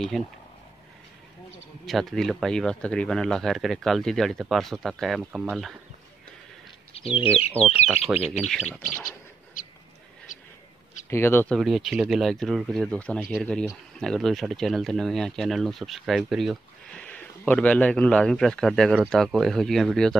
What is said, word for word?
छत की लपाई बस तकरीबन अल्लाह खैर करे कल की दिहाड़ी तो परसों तक है मुकम्मल, ये उत्थों तक हो जाएगी इंशाल्लाह ताला। ठीक है दोस्तों, वीडियो अच्छी लगी लाइक जरूर करियो, दोस्तों ने शेयर करियो। अगर तुम साडे चैनल ते नवे हैं चैनल नूं सबसक्राइब करियो और बैल आइकन लाजमी प्रेस कर दिया करो ताकि इहो जिहियां वीडियो